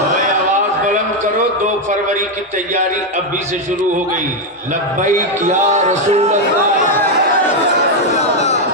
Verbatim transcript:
आवाज बुलंद करो, दो फरवरी की तैयारी अभी से शुरू हो गई। लब्बैक या रसूल अल्लाह।